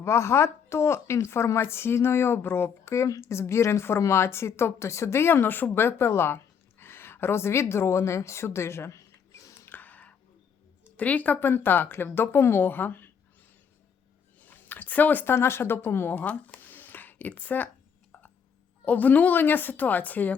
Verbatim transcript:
Багато інформаційної обробки, збір інформації. Тобто сюди я вношу БПЛА, розвіддрони, сюди же. Трійка пентаклів, допомога. Це ось та наша допомога. І це обнулення ситуації.